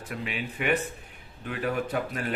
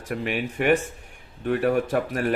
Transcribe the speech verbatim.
হচ্ছে main face, দুইটা হচ্ছে আপনার